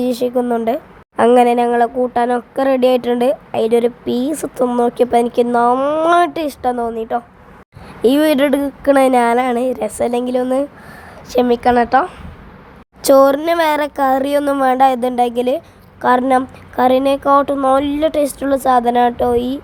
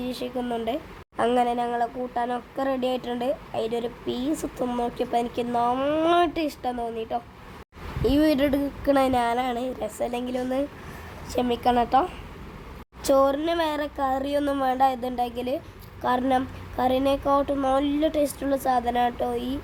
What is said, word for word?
പ്രതീക്ഷിക്കുന്നുണ്ട്. അങ്ങനെ ഞങ്ങളെ കൂട്ടാനൊക്കെ റെഡി ആയിട്ടുണ്ട്. അതിലൊരു പീസ് തിന്ന് നോക്കിയപ്പോൾ എനിക്ക് നന്നായിട്ട് ഇഷ്ടം തോന്നി കേട്ടോ. ഈ വീഡിയോ എടുക്കണ ഞാനാണ്, രസമില്ലെങ്കിലൊന്ന് ക്ഷമിക്കണം കേട്ടോ. ചോറിന് വേറെ കറിയൊന്നും വേണ്ട ഇതുണ്ടെങ്കിൽ, കാരണം കറിനേക്കാട്ടും നല്ല ടേസ്റ്റുള്ള സാധനം കേട്ടോ ഈ